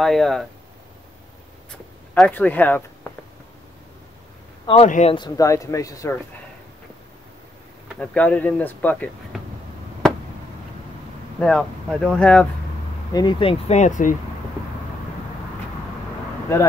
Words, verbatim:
I uh, actually have on hand some diatomaceous earth. I've got it in this bucket. Now, I don't have anything fancy that I